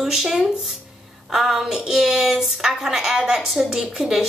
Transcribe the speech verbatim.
solutions um, is I kind of add that to deep conditioner.